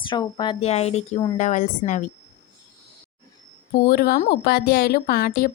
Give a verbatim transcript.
రాష్ట్ర ఉపాధ్యాయుడికి ఉండవలసినవి. పూర్వం ఉపాధ్యాయులు పాఠ్య